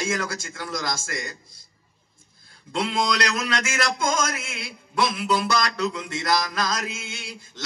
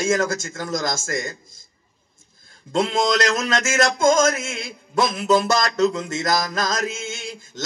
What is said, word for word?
అయ్యని ఒక చిత్రంలో రాస్తే బొమ్మోలే ఉన్నదిరా పోరి బొంబొంబాటుగుందిరా నారి